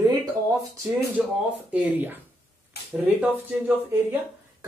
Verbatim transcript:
rate of change of area. Rate of change of area